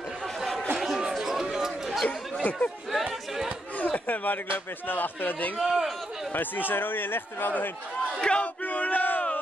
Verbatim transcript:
Maar ik loop weer snel achter dat ding. Maar zie je zo rode, je legt er wel doorheen. Kampioen!